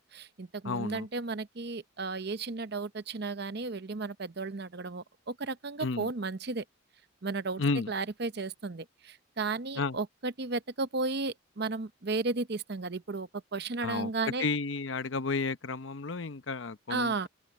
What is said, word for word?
ఇంతకు అవును. ముందంటే మనకి ఆహ్, ఏ చిన్న డౌటొచ్చినా గానీ వెళ్లి మన పెద్దోళ్ళని అడగడము. ఒక రకంగా హ్మ్. ఫోను మంచిదే. మన డౌట్స్‌ని హ్మ్. క్లారిఫై చేస్తుంది. కానీ ఆ! ఒక్కటి వెతకపోయి మనం వేరేది తీస్తాం గదా! ఇప్పుడు ఒక క్వెషన్ ఆ! అడగంగానే ఒక్కటి అడగబోయే క్రమంలో ఇంకా ఆ! కొంత